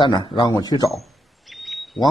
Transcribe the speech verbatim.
在哪？让我去找。